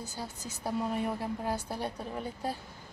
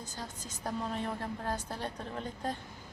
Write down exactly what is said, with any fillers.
satt sista morgonyogan på det här stället och det var lite